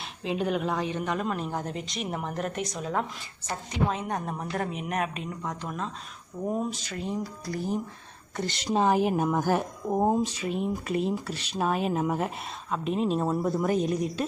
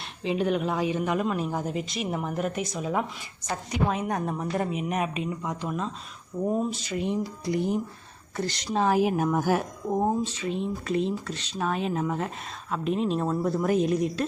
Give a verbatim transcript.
வேண்டுதல்களாக இருந்தாலும் நீங்கள் அதை வச்சு இந்த மந்திரத்தை சொல்லலாம். சக்தி வாய்ந்த அந்த மந்திரம் என்ன அப்படின்னு பார்த்தோன்னா, ஓம் ஸ்ரீம் க்ளீம் கிருஷ்ணாய நமக, ஓம் ஸ்ரீம் க்ளீம் கிருஷ்ணாய நமக அப்படின்னு நீங்கள் ஒன்பது முறை எழுதிட்டு